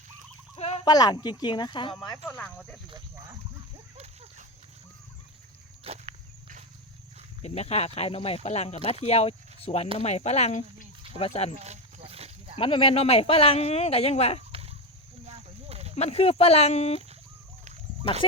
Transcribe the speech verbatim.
ฝรั่งจริงๆนะคะไม้ฝรั่งมันจะเดือดหัวเห็นไหมคะขายหน่อไม้ฝรั่งกับมาเที่ยวสวนหน่อไม้ฝรั่งว่าสั่นมันเป็นแม่หน่อไม้ฝรั่งแต่ยังวะมันคือฝรั่งหมัก